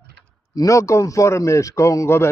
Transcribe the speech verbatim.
No conformes con gobernar